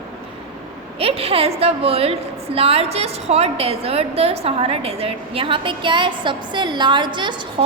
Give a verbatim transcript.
It has the world's largest hot desert, the Sahara Desert. यहाँ पे क्या है, सबसे largest hot